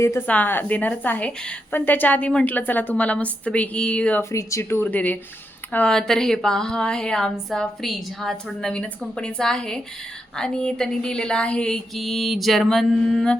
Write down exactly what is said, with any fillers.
तर देणारच आहे, पण त्याच्या आधी म्हटलं चला तुम्हाला मस्तपैकी फ्रीजची टूर देते. तर हे पहा, हा आहे आमचा फ्रीज. हा थोडा नवीनच कंपनीचा आहे आणि त्यांनी दिलेला आहे की जर्मन